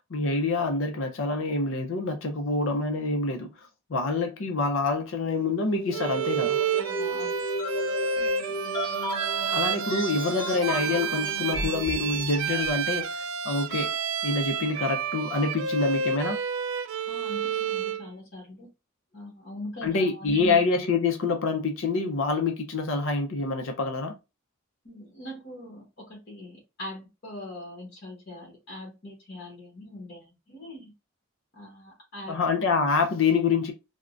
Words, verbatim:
మీ idea అందరికి నచ్చాలని ఏం లేదు. నచ్చకపోవడం అనేది ఏం లేదు. వాళ్ళకి వాళ్ళ ఆలోచనలు ఏముందో మీకిస్తారు అంతే కదా! అలానే ఇప్పుడు ఎవరి దగ్గరైనా ఐడియాలు పంచుకున్నా కూడా మీరు జడ్జెడ్‌గా అంటే ఓకే. ఈయన చెప్పింది కరెక్టు అనిపిచ్చిందా మీకేమైనా? ఆ! అనిపించిందండి చాలా సార్లు. ఆ! అవును అంటే కదా! ఏ నేను ఐడియా షేర్ చేసుకున్నప్పుడు అనిపిచ్చింది? వాళ్ళు మీకిచ్చిన సలహా ఏంటి ఏమైనా చెప్పగలరా? హ్మ్. నాకు ఒకటి యాప్ ఇన్‌స్టాల్ చేయాలి. యాప్‌ని చేయాలి అని ఉండే అండి. ఆహ్, ఆహా! యాప్ అంటే ఆ యాప్ దేని గురించి?